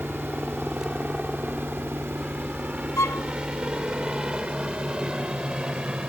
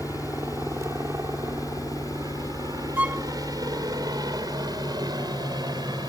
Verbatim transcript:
(no speech)